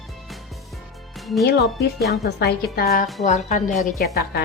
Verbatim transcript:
Ini lopis yang selesai kita keluarkan dari cetakan.